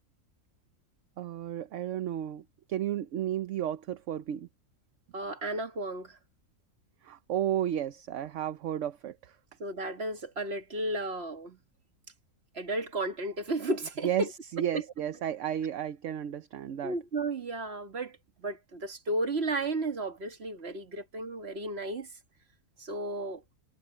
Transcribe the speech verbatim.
Uh, I don't know. Can you name the author for me? Uh, Anna Huang. Oh, yes, I have heard of it. So that is a little uh, adult content, if I would say. Yes, yes, yes. I, I, I can understand that. So yeah, but but the storyline is obviously very gripping, very nice. So